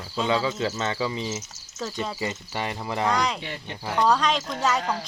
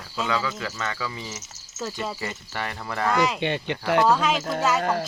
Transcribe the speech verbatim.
คนเราก็เกิดมาก็มีเกิดแก่เจ็บตายธรรมดาขอให้คุณยายของ